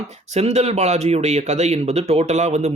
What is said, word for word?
செந்தில் பாலாஜியுடைய கதை என்பது டோட்டலாக வந்து